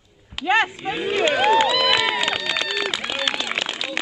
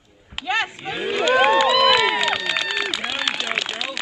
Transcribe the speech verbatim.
Yes, thank you.